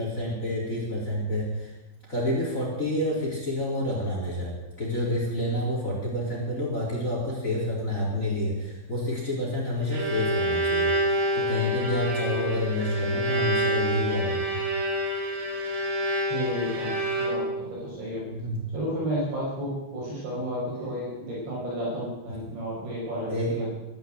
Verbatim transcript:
Percent पे, तीस percent पे, कभी भी फोर्टी और सिक्सटी का वो रखना हमेशा, कि जो रिस्क लेना है वो फोर्टी परसेंट पे लो, बाकी जो आपको सेफ रखना है अपने लिए वो सिक्सटी परसेंट हमेशा सेफ रहना चाहिए। तो कहीं पे भी आप चाहो अगर इन्वेस्ट करना तो हमेशा यही है। हम्म, हाँ, चलो आपका तो सही है। चलो फिर मैं इस बात को कोशिश करूंगा, अभी तो एक देखता हूँ, कल जाता हूँ बैंक में और कोई एक और एफ डी एक कर